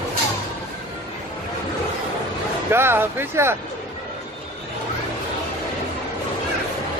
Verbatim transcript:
Kak, Hafizya.